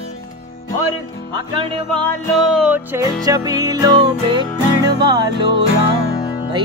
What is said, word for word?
और हकण वालो छेल छबीलो बैठण वालो राम।